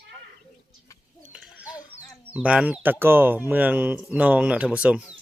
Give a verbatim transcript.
บ้านตะก้อเมืองนองเนาะท่านผู้ชม